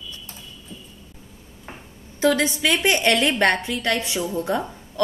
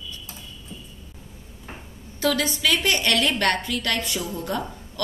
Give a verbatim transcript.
तो डिस्प्ले पे L A battery type show होगा